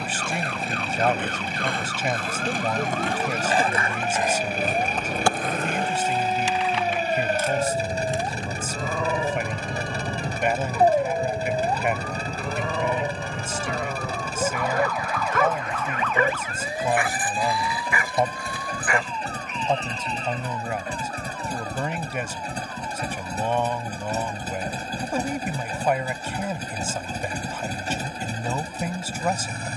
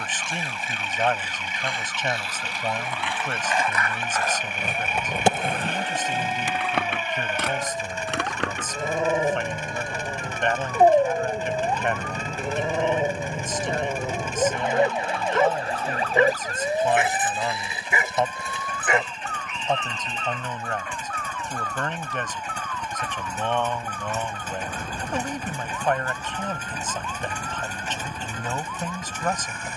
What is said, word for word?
Streaming through these islands and countless channels that wind and twist and amaze us so well. It would be interesting indeed if we might hear the whole story of the months spent fighting the river, and battling cataract after cataract, and rowing, and steering, and sailing, and hauling between boats and supplies for an army, up, up, up into unknown rapids, through a burning desert, such a long, long way. I believe you might fire a cannon inside that pipe and no things rustle.